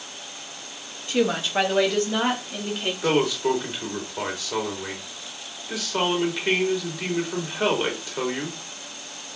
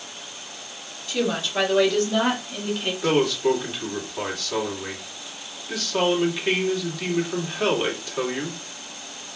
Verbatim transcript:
Too much, by the way, does not indicate... Fellow spoken to replied sullenly, "This Solomon Kane is a demon from hell, I tell you."